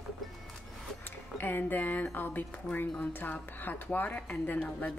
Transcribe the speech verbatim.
And then I'll be pouring on top hot water, and then I'll let